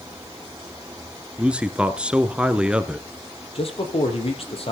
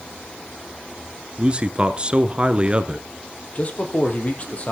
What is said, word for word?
Lucy thought so highly of it. Just before he reached the side,